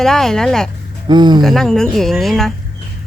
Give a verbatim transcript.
ได้แล้วแหละก็นั่งนึกอยู่อย่างนี้นะ